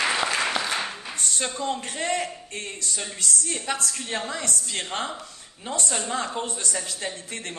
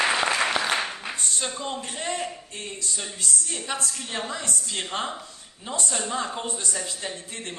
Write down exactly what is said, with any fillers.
Ce congrès, et celui-ci, est particulièrement inspirant, non seulement à cause de sa vitalité démocratique,